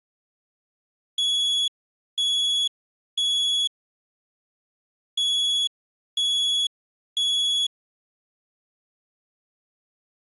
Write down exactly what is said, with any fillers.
(no speech)